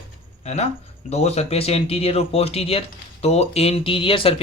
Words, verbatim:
है ना, दो सरफेस है इंटीरियर और पोस्टीरियर। तो इंटीरियर सरफेस